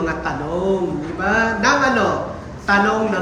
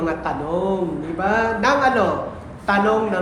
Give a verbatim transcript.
mga tanong, di ba? Nang ano? Tanong ng